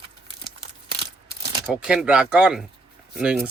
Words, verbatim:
โทเค็นดราก้อนหนึ่ง